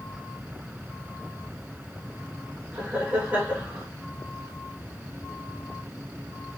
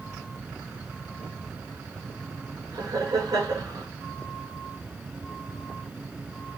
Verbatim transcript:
(no speech)